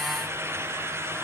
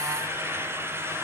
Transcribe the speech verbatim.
(no speech)